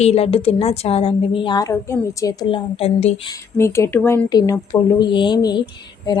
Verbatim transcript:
ఈ లడ్డు తిన్నా చాలండి, మీ ఆరోగ్యం మీ చేతుల్లో ఉంటుంది. మీకు ఎటువంటి నొప్పులు ఏమీ